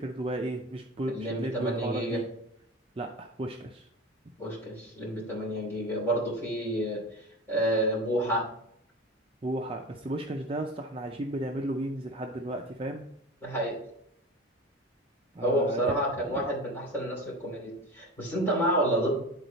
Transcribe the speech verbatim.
فكرته بقى ايه؟ مش بو- مش الليمبي نت تمانية والحوارات دي. جيجا. لا، بوشكاش. بوشكاش ليمبي تمانية جيجا برضه في. آه، بوحة. بوحة. بس بوشكاش ده يا اسطى احنا عايشين بنعمل له ميمز لحد دلوقتي، فاهم؟ ده حقيقي. هو آه دي. بصراحة كان واحد من أحسن الناس في الكوميديا. بس أنت مع ولا ضد